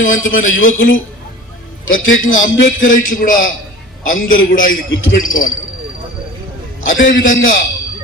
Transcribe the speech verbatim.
చైతన్యవంతమైన యువకులు ప్రత్యేకంగా అంబేద్కర్ రైట్లు కూడా అందరూ కూడా ఇది గుర్తుపెట్టుకోవాలి. అదే విధంగా